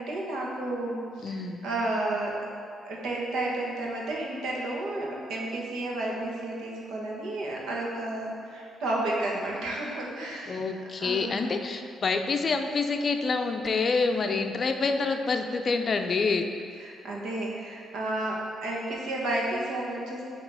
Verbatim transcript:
అంటే నాకు హ్మ్. ఆహ్, టెన్త్ అయిపోయిన తర్వాత ఇంటర్‌లో ఎంపీసీయా, బైపీసీయా తీసుకోవాలని అదొక టాపిక్ అనమాట. ఓకే. ఆ! అంటే బైపీసీ, ఎంపీసీకి ఇట్లా ఉంటే మరి ఇంటర్ అయిపోయిన తర్వాత పరిస్థితి ఏంటండి? అదే. ఆహ్, ఎంపీసీయా, బైపీసీయా అనొచ్చేసి